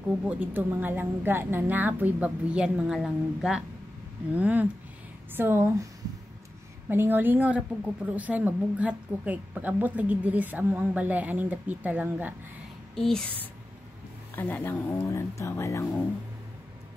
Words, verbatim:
kubo dito mga langga na naapoy babuyan mga langga. Mm. So malingaw-lingaw ra pug ko pero usay mabughat ko kay pag-abot lagi diri sa amo ang balay aning dapita langga is ana lang oh nang tawa lang oh